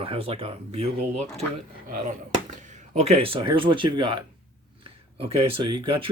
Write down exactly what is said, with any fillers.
It has like a bugle look to it. I don't know. Okay, so here's what you've got. Okay, so you've got your